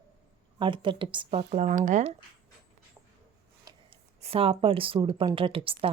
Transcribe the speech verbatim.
அடுத்த டிப்ஸ் பார்க்கலாம் வாங்க. சாப்பாடு சூடு பண்ணுற டிப்ஸ் தான்.